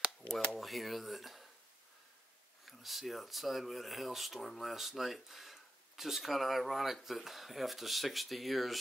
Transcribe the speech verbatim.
well here that kind of see outside. We had a hailstorm last night. Just kind of ironic that after sixty years